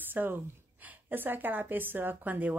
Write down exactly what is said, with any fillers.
sou. Eu sou aquela pessoa, quando eu